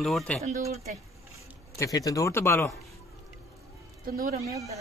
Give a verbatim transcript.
तंदूर ते तंदूर ते ते फिर तंदूर तो बालो तंदूर हमें